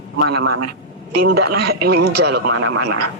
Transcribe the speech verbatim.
kemana-mana. Tindak nah ninja lo kemana-mana.